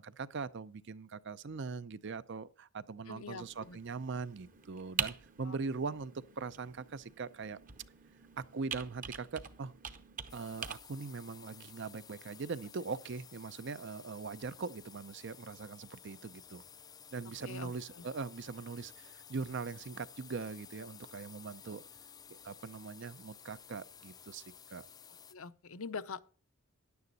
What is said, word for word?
Kan Kakak, atau bikin Kakak seneng gitu ya, atau atau Mmm, menonton iya, sesuatu mhm. yang nyaman gitu, dan memberi ruang untuk perasaan Kakak sih Kak, kayak akui dalam hati Kakak, "Oh, eee, aku nih memang lagi nggak baik-baik aja," dan itu oke, ya maksudnya, eee eee, wajar kok gitu manusia merasakan seperti itu gitu. Dan bisa Oke menulis oke. heeh, bisa menulis jurnal yang singkat juga gitu ya, untuk kayak membantu, apa namanya, mood Kakak gitu sih Kak. Oke oke, ini bakal